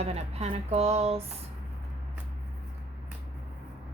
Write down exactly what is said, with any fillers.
Seven of Pentacles.